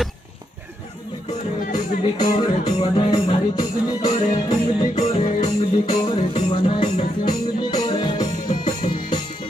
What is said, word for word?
चुगली करे जुआनाय मारी चुगली करे उंगली करे उंगली करे जुआनाय मेसे उंगली करे